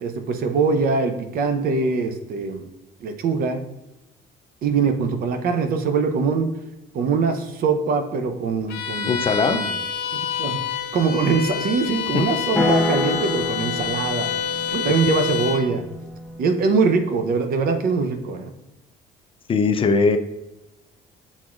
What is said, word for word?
este, pues cebolla, el picante, este, lechuga, y viene junto con la carne, entonces se vuelve como, un, como una sopa, pero con... con ¿ensalada? Como con ensalada, sí, sí, como una sopa caliente, pero con ensalada, pues también lleva cebolla, y es, es muy rico, de verdad, de verdad que es muy rico, ¿eh? Sí, se ve,